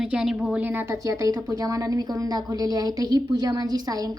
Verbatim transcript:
आणि भोलेनाथाची आता इथं पूजा मांडाने मी करून दाखवलेली आहे. तर ही पूजा माझी सायंकाळ